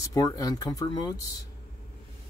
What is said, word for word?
Sport and comfort modes.